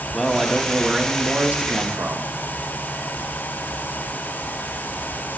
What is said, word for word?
Well, I don't know where any more has come from.